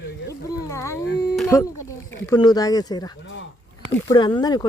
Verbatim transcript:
ఇప్పుడు నువ్వు తాగేసేరా ఇప్పుడు అందరినీ